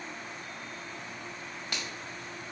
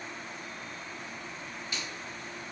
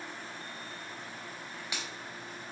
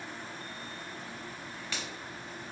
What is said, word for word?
(no speech)